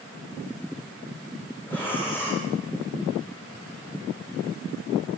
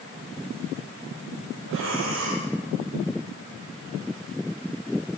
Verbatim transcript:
(no speech)